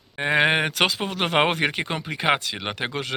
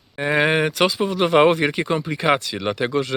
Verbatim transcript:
co spowodowało wielkie komplikacje, dlatego że